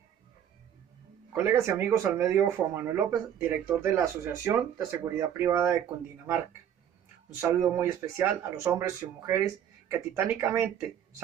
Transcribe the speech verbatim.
Colegas y amigos, al medio Juan Manuel López, director de la Asociación de Seguridad Privada de Cundinamarca. Un saludo muy especial a los hombres y mujeres que titánicamente